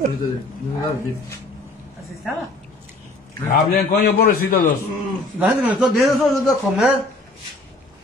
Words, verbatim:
Así estaba. Ah, bien, coño, pobrecito dos. La gente que me está viendo eso es de comer.